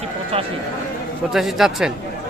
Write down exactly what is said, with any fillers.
পঁচাশি পঁচাশি চাচ্ছেন।